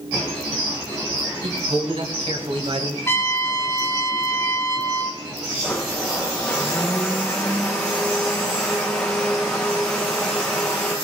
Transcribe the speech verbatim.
Hold it up carefully by the...